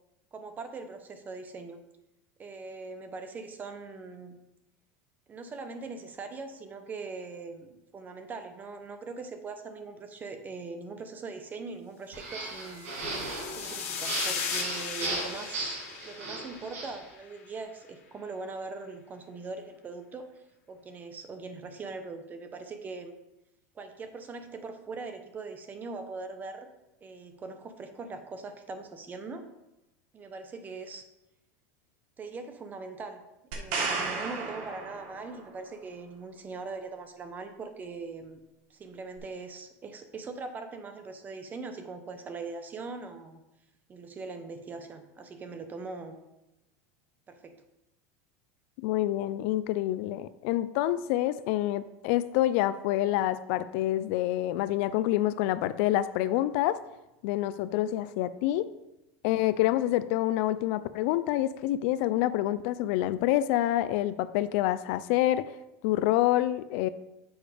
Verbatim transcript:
como parte del proceso de diseño. Eh, me parece que son no solamente necesarias, sino que fundamentales. No, no creo que se pueda hacer ningún, proye eh, ningún proceso de diseño y ningún proyecto sin, sin crítica, porque lo que más, lo que más importa al final del día es, es cómo lo van a ver los consumidores del producto o quienes, o quienes reciban el producto. Y me parece que cualquier persona que esté por fuera del equipo de diseño va a poder ver eh, con ojos frescos las cosas que estamos haciendo, y me parece que es, te diría que fundamental. Eh, no me lo tomo para nada mal, y me parece que ningún diseñador debería tomársela mal, porque simplemente es, es, es otra parte más del proceso de diseño, así como puede ser la ideación o inclusive la investigación. Así que me lo tomo perfecto. Muy bien, increíble. Entonces, eh, esto ya fue las partes de, más bien ya concluimos con la parte de las preguntas de nosotros y hacia ti. Eh, queremos hacerte una última pregunta, y es que si tienes alguna pregunta sobre la empresa, el papel que vas a hacer, tu rol, eh,